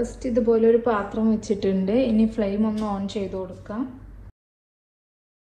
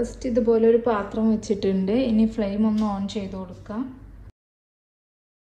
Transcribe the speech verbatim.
First ഇതുപോലെ ഒരു പാത്രം വെച്ചിട്ടുണ്ട്. ഇനി ഫ്ലെയിം ഒന്ന് ഓൺ ചെയ്ത് കൊടുക്കാം.